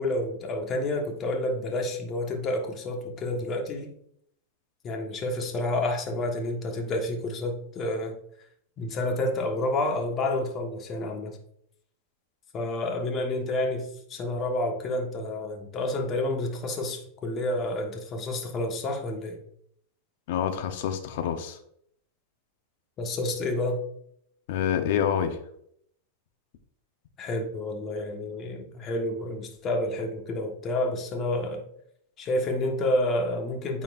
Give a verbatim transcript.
اولى او أو تانية كنت اقول لك بلاش اللي هو تبدا كورسات وكده دلوقتي. يعني انا شايف الصراحه احسن وقت ان انت تبدا فيه كورسات آه، من سنه تالتة او رابعه او بعد ما تخلص يعني عامه. فبما ان انت يعني في سنه رابعه وكده، انت انت اصلا تقريبا بتتخصص في كليه، انت اتخصصت خلاص صح ولا ايه؟ اه، اتخصصت خلاص. اتخصصت ايه بقى؟ اي اي. حلو والله، يعني حلو المستقبل حلو كده وبتاع، بس انا شايف ان انت ممكن